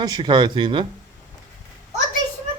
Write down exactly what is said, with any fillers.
şikayeti yine? O da işimi